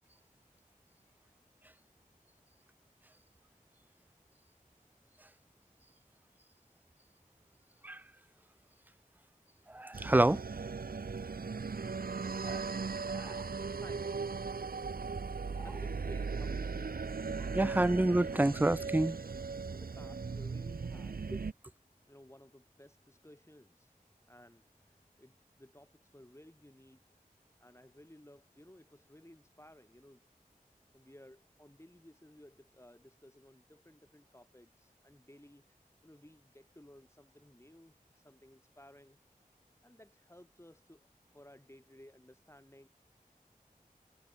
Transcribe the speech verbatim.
Hello. Yeah, I'm doing good. Thanks for asking. Start really had you know one of the best discussions, and it, the topics were really unique, and I really loved, you know it was really inspiring. You know we are on daily basis, we are di- uh, discussing on different different topics, and daily, you know we get to learn something new, something inspiring, and that helps us to for our day-to-day understanding.